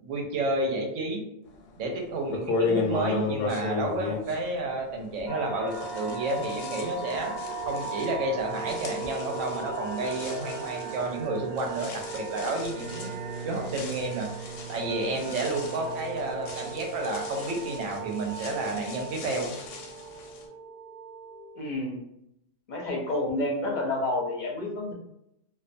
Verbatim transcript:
vui chơi, giải trí để tiếp thu được những kiến thức mới. Nhưng mà đối với một cái, ơ, tình trạng đó là bạo lực học đường gì á, thì em nghĩ nó sẽ không chỉ là gây sợ hãi cho nạn nhân không đâu, mà nó còn gây hoang mang cho những người xung quanh nữa, đặc biệt là đối với những đứa học sinh như em nè. Tại vì em sẽ luôn có cái, ơ, cảm giác đó là không biết khi nào thì mình sẽ là nạn nhân tiếp theo. Ừm, mấy thầy cô cũng đang rất là đau đầu để giải quyết vấn